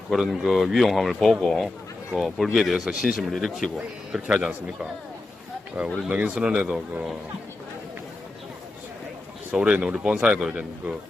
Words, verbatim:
그런 그 위용함을 보고 그 볼기에 대해서 신심을 일으키고 그렇게 하지 않습니까? 우리 능인선언에도 그 서울에 있는 우리 본사에도 이런 그